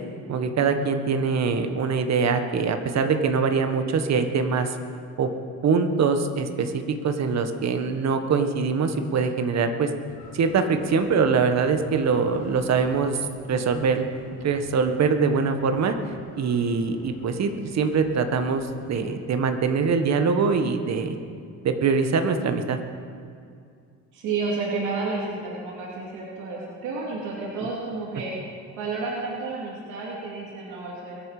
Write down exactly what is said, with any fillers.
como que cada quien tiene una idea que, a pesar de que no varía mucho, si hay temas o puntos específicos en los que no coincidimos y puede generar, pues, cierta fricción, pero la verdad es que lo lo sabemos resolver resolver de buena forma y y pues sí, siempre tratamos de de mantener el diálogo y de de priorizar nuestra amistad. Sí, o sea, que nada les quita como que así cierto eso. Qué bonito, que todos como que valoran tanto la amistad y que dicen: "No, o sea,